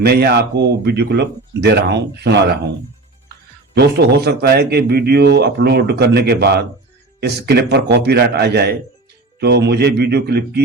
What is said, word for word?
मैं यहाँ आपको वीडियो क्लिप दे रहा हूँ, सुना रहा हूँ। दोस्तों, हो सकता है कि वीडियो अपलोड करने के बाद इस क्लिप पर कॉपीराइट आ जाए, तो मुझे वीडियो क्लिप की